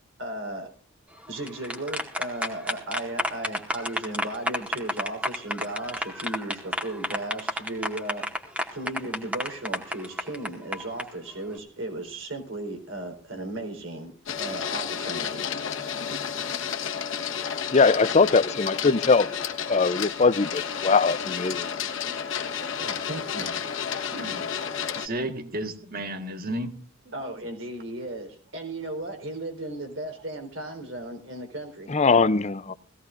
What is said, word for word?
Uh, Zig Ziglar, uh, I, I, I was invited to his office in Dallas a few years before he passed to do, uh, to lead a devotional to his team in his office. It was, it was simply uh, an amazing uh, opportunity. Yeah, I, I thought that was him. I couldn't tell. Uh, it was fuzzy, but wow, that's amazing. Zig is the man, isn't he? Oh, indeed he is. And you know what? He lived in the best damn time zone in the country. Oh, no.